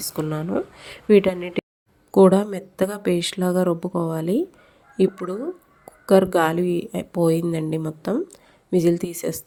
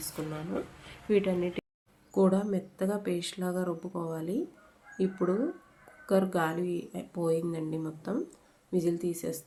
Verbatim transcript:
తీసుకున్నాను. వీటన్నిటి కూడా మెత్తగా పేస్ట్ లాగా రుబ్బుకోవాలి. ఇప్పుడు కుక్కర్ గాలి పోయిందండి, మొత్తం విజిల్ తీసేస్తాను.